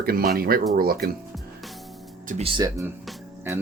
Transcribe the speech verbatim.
freaking money right where we're looking to be sitting.